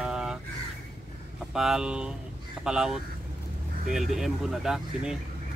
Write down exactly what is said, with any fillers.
uh, kapal kapal laut P L D M pun ada sini.